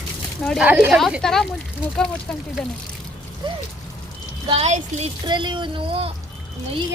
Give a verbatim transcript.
ನೋಡಿ ಯಾವ ತರ ಮುಖ ಮುಚ್ಕೊಂತಿದ್ದಾನೆ ಗಾಯ್ಸ್ ಲಿಟ್ರಲಿ ಇವನು